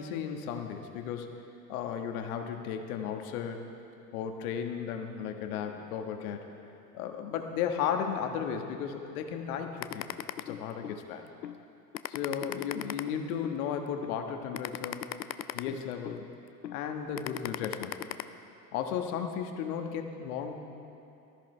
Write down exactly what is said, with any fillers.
easy in some ways because uh, you don't have to take them outside or train them like a dog, dog or cat. Uh, but they're hard in other ways because they can die quickly if the water gets bad. So you, you need to know about water temperature, pH level, and the good nutrition. Also, some fish do not get long